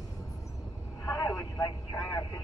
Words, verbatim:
Hi, would you like to try our fish